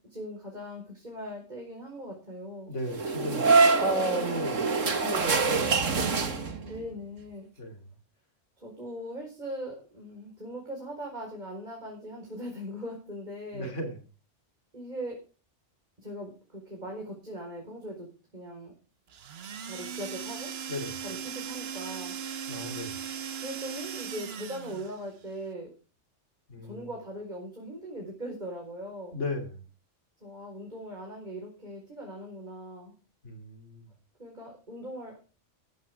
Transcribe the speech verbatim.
지금 가장 극심할 때이긴 한 것 같아요. 네. 네네. 네. 저도 헬스 음, 등록해서 하다가 아직 안 나간 지 한 두 달 된 것 같은데 네. 이게 제가 그렇게 많이 걷진 않아요. 평소에도 그냥 바로 지하철 타고 네. 바로 티켓 타니까. 아, 네. 그랬더니 이제 계단을 올라갈 때 음. 전과 다르게 엄청 힘든 게 느껴지더라고요. 네. 그래서 아, 운동을 안 한 게 이렇게 티가 나는구나. 음. 그러니까 운동을